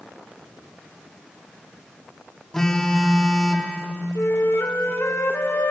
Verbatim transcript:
(no speech)